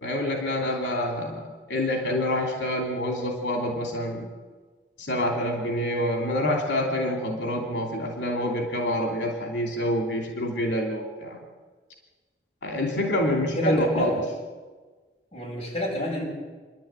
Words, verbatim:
فيقول لك لا أنا بقى إيه اللي يخليني أروح أشتغل موظف وأقبض مثلا سبعة آلاف جنيه، وما أنا أروح أشتغل تاجر مخدرات؟ ما هو في الأفلام هو بيركبوا عربيات حديثة وبيشتروا فيلل وبتاع. الفكرة مش مش المشكلة حلوة كمان، خالص. والمشكلة كمان